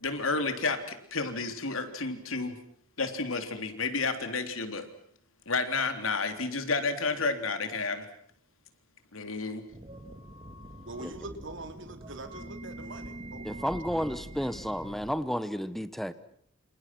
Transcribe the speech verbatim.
them early cap penalties too too too. That's too much for me. Maybe after next year, but right now, nah. If he just got that contract, nah, they can't have it. Mm-hmm. Well, when you look, hold on, let me look because I just looked at the money. Hold if on. I'm going to spend something, man, I'm going to get a D-Tac.